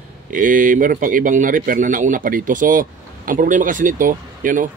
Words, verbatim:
eh meron pang ibang na-repair na nauna pa dito. So ang problema kasi nito, you know,